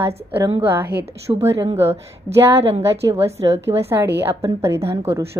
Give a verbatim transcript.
पाच रंग आहेत शुभ रंग, ज्या रंगाचे वस्त्र किंवा साडी आपण परिधान करू शकतो.